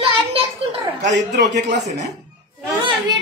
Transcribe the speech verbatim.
ఇద్దరు ఒకే క్లాసేనా?